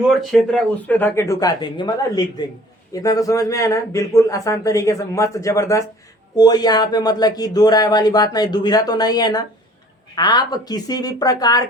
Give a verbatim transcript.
जो क्षेत्र है उस पे धके ढुका देंगे, मतलब लिख देंगे। इतना तो समझ में आया ना, बिल्कुल आसान तरीके से, मस्त जबरदस्त। कोई यहाँ पे मतलब कि दो राय वाली बात नहीं, दुविधा तो नहीं है ना। आप किसी भी प्रकार